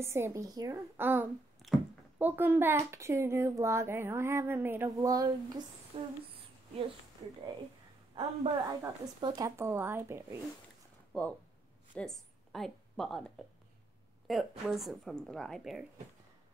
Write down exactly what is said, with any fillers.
Sammy here. Um, welcome back to a new vlog. I know I haven't made a vlog since yesterday. Um, but I got this book at the library. Well, this, I bought it. It wasn't from the library.